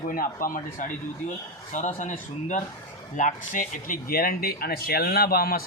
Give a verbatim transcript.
કોઈને આપવા માટે સાડી જોઈતી હોય સરસ અને સુંદર લાગશે એટલી ગેરંટી અને સેલના ભાવમાં